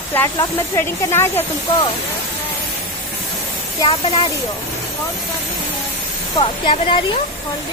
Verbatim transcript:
Flat lock में threading करना आ गया तुमको? क्या बना रही हो? क्या बना रही हो?